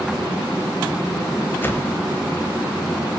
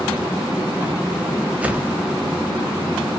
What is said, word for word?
(no speech)